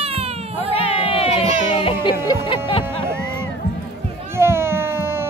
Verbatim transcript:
Hooray! Yay!